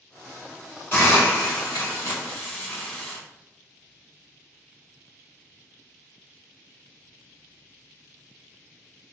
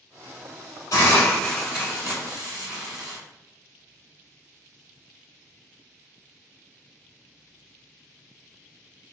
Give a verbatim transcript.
(no speech)